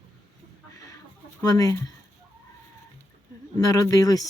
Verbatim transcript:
вони народились.